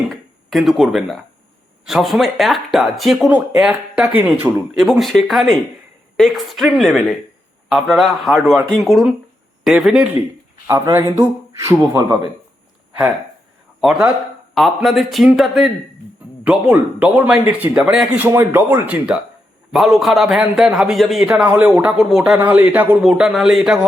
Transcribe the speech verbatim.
কিন্তু করবেন না। সবসময় একটা যে কোনো একটাকে নিয়ে চলুন এবং সেখানে এক্সট্রিম লেভেলে আপনারা হার্ড ওয়ার্কিং করুন, ডেফিনেটলি আপনারা কিন্তু শুভ ফল পাবেন। হ্যাঁ, অর্থাৎ আপনাদের চিন্তাতে ডবল ডবল মাইন্ডেড চিন্তা, মানে একই সময় ডবল চিন্তা, ভালো খারাপ হ্যান ত্যান হাবি যাবি, এটা না হলে ওটা করবো, ওটা না হলে এটা করবো, ওটা না হলে এটা